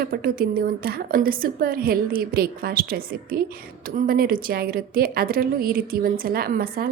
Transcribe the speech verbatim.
ಇಷ್ಟಪಟ್ಟು ತಿನ್ನುವಂತಹ ಒಂದು ಸೂಪರ್ ಹೆಲ್ದಿ ಬ್ರೇಕ್ಫಾಸ್ಟ್ ರೆಸಿಪಿ. ತುಂಬಾ ರುಚಿಯಾಗಿರುತ್ತೆ. ಅದರಲ್ಲೂ ಈ ರೀತಿ ಒಂದು ಸಲ ಮಸಾಲೆ